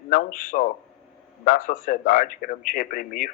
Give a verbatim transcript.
não só da sociedade querendo te reprimir,